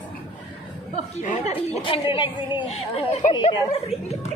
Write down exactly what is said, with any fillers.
Oh, kita tadi. Bukan relax ini. Oh, okay, dah.